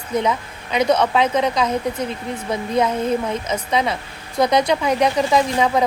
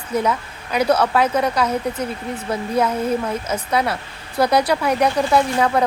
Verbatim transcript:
असलेला आणि तो अपायकारक आहे, त्याचे विक्रीस बंदी आहे हे माहीत असताना स्वतःच्या फायद्याकरता विनापर